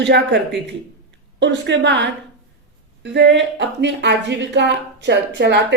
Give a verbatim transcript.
पूजा करती थी और उसके बाद वे अपनी आजीविका चल, चलाते